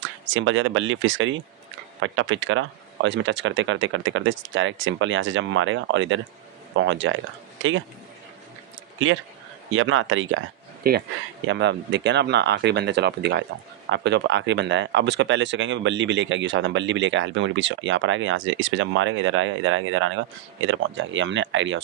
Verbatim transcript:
Simple जाते बल्ली fix करी, पट्टा फिट करा और इसमें टच करते करते करते करते डायरेक्ट सिंपल यहाँ से जंप मारेगा और इधर पहुँच जाएगा। ठीक है, क्लियर, ये अपना तरीका है। ठीक है, ये मतलब देखते ना अपना आखिरी बंदा, चलो आपको दिखा देता हूँ। आपका जो आखिरी बंदा है, अब उसका पहले से कहेंगे बल्ली भी लेके आएगी साथ में, बल्ली भी लेकर हेल्पिंग मोड पीछे यहाँ पर आएगा, यहाँ से इस पर जंप मारेगा, इधर आएगा, इधर आएगा, इधर आने का इधर पहुँच जाएगा। ये हमने आइडिया